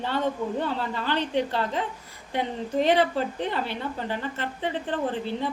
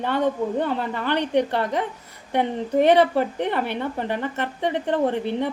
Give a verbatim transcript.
இல்லாத போது அவன் அந்த ஆலயத்திற்காக தன் துயரப்பட்டு அவன் என்ன பண்ணுறான்னா கர்த்தரிடத்துல ஒரு விண்ணப்பம்